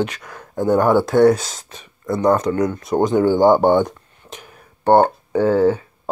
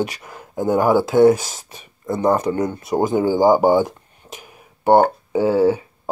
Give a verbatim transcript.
and then I had a test in the afternoon, so it wasn't really that bad. But uh,